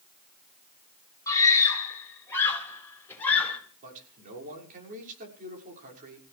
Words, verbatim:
But no one can reach that beautiful country